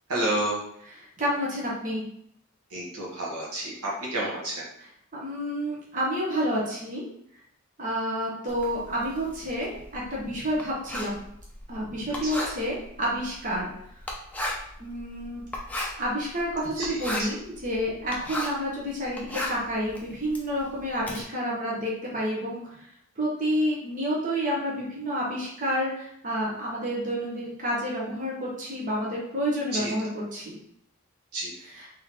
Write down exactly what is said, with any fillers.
Hello. কেমন আছেন আপনি? এই তো ভালো আছি। আপনি কেমন আছেন? উম আমিও ভালো আছি। আ তো আমি হচ্ছে একটা বিষয় ভাবছিলাম। আ বিষয়টি আচ্ছা। হচ্ছে আবিষ্কার। উম আবিষ্কারের কথা যদি জি, বলি জি। যে এখন আমরা যদি চারিদিকে তাকাই বিভিন্ন রকমের আবিষ্কার আমরা দেখতে পাই এবং প্রতিনিয়তই আমরা বিভিন্ন আবিষ্কার আ আমাদের দৈনন্দিন কাজে ব্যবহার করছি বা আমাদের প্রয়োজনে জি, ব্যবহার জি, করছি। জি।